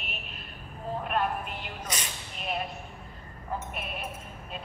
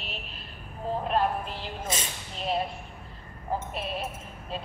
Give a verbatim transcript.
Muhram di Yunus, yes. Oke. Okay.